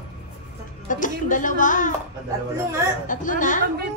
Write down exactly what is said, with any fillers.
Tatlo. Tatlo. Dalawa. Tatlo nga. Tatlo na.